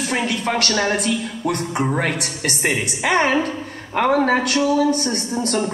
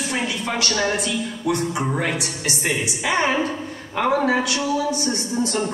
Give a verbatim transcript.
friendly functionality with great aesthetics, and our natural insistence on